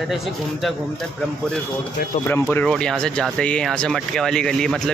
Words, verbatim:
ऐसे घूमते घूमते ब्रह्मपुरी रोड पे, तो ब्रह्मपुरी रोड यहाँ से जाते ही यहाँ से मटके वाली गली, मतलब